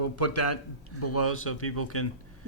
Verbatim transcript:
We'll put that below so people can